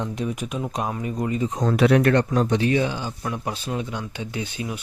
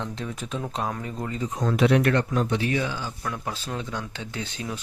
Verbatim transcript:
ਦੇ ਵਿੱਚ ਤੁਹਾਨੂੰ ਕਾਮਨੀ ਗੋਲੀ ਦਿਖਾਉਣ ਜਾ ਰਿਹਾ, ਜਿਹੜਾ ਆਪਣਾ ਵਧੀਆ ਆਪਣਾ ਪਰਸਨਲ ਗ੍ਰੰਥ ਹੈ ਦੇਸੀ ਨੁਸਖੇ